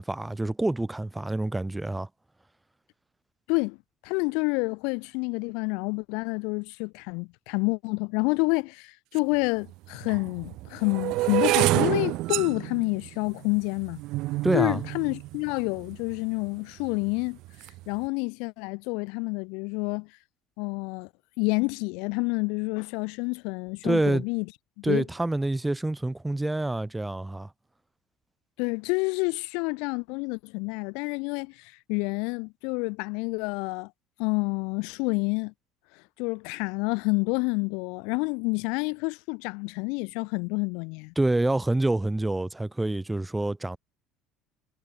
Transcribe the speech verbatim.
伐，就是过度砍伐那种感觉啊。对，他们就是会去那个地方，然后不断的就是去砍砍木头，然后就会就会很很很不好，因为动物它们也需要空间嘛，就是对啊，它们需要有就是那种树林，然后那些来作为它们的，比如说呃掩体，它们比如说需要生存，需要躲对避天对，敌，他们的一些生存空间啊，这样哈。对，其实是需要这样东西的存在的，但是因为人就是把那个嗯树林就是砍了很多很多，然后你你想想一棵树长成也需要很多很多年。对，要很久很久才可以，就是说长。